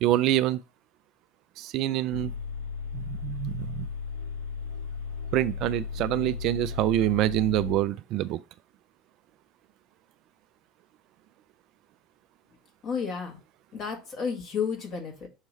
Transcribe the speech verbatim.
You only even seen in print, and it suddenly changes how you imagine the world in the book. Oh, yeah, that's a huge benefit.